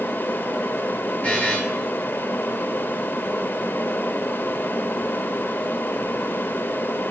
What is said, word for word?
(no speech)